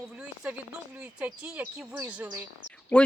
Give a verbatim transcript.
відновлюються, відновлюються ті, які вижили. Ось